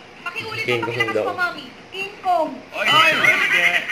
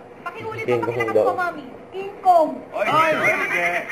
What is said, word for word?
Pakiulit mo, pakilabas pa, Mami. Income. Oy, oy, oy.